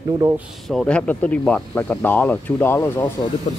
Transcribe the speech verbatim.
noodles. So they have the thirty baht, like a dollar, two dollars also, different